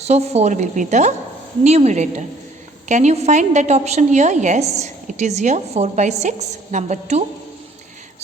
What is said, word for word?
So four will be the numerator. Can you find that option here? Yes, it is here, four by six, number two.